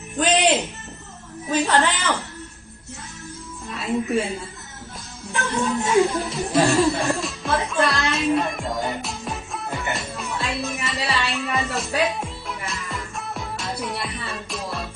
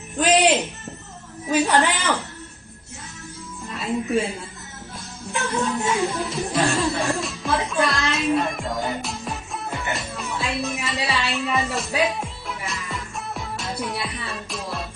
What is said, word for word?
Quyền, Quyền ở đây không? Là anh Quyền à? Có thích là anh. Anh đây là anh đầu bếp và chủ nhà hàng của